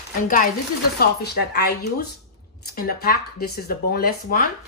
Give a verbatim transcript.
And guys, this is the saltfish that I use in the pack. This is the boneless one.